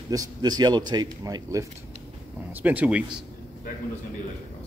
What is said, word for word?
This this yellow tape might lift. Uh, it's been two weeks. Back window's gonna be electric.